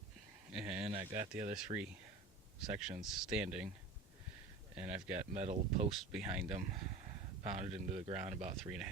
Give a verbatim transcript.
and I got the other three sections standing, and I've got metal posts behind them pounded into the ground about three and a half